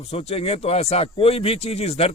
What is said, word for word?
सोचेंगे तो ऐसा कोई भी चीज इस धरती